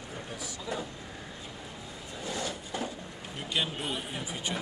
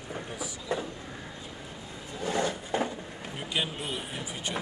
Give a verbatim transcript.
That is you can do in future.